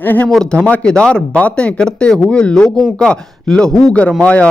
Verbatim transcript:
अहम और धमाकेदार बातें करते हुए लोगों का लहू गरमाया।